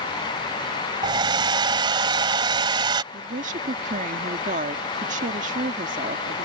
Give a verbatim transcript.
When Risha became her guard, could she assure herself of